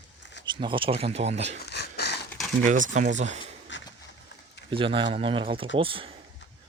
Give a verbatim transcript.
Şunda koçkorken tuğanlar. Kimge kızıkkan bolsa videonun ayağına nomer kaltırıp olsun.